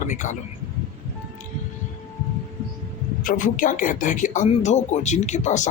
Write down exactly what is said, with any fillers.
निकालो। प्रभु क्या कहता है कि अंधों को, जिनके पास